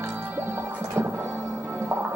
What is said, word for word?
(no speech)